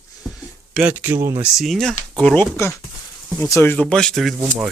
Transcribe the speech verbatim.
п'ять кілограмів насіння, коробка. Ну це ось, бачите, від бумаги.